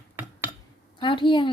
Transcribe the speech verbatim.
ข้าวเที่ยง